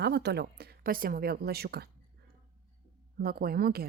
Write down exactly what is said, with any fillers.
O toliau pasiimu vėl lašiuką. Lakuojamo gelio.